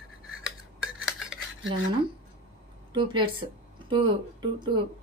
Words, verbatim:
ఇలా మనం two plates two two two